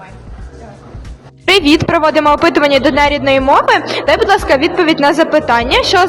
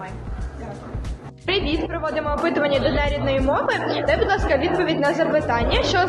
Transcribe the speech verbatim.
Привіт! Проводимо опитування до дня рідної мови. Дай, будь ласка, відповідь на запитання, що